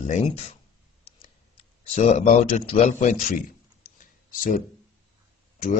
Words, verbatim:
length. So about uh, twelve point three. So